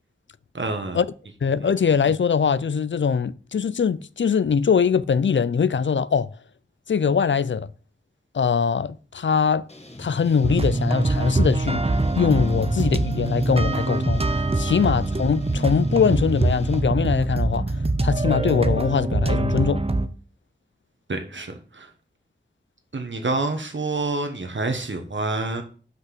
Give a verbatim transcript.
而呃，呃，而且来说的话，就是这种，就是这，就是你作为一个本地人，你会感受到，哦，这个外来者，呃，他他很努力的想要尝试的去用我自己的语言来跟我来沟通，起码从从不论从怎么样，从表面来看的话，他起码对我的文化是表达一种尊重。对，是。嗯，你刚刚说你还喜欢。